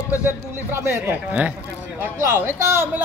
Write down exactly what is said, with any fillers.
do livramento. É? Tá claro. Então,